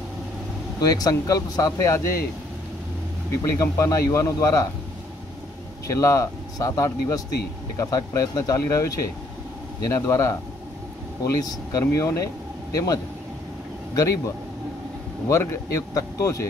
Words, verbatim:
તો એક સંકલ્પ સાથે આજે પીપળી કંપાના યુવાનો દ્વારા છેલ્લા સાત આઠ દિવસથી એક અથાગ પ્રયત્ન ચાલી રહ્યો છે, જેના દ્વારા પોલીસ કર્મીઓને તેમજ ગરીબ વર્ગ એક તકતો છે